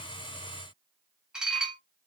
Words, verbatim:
(no speech)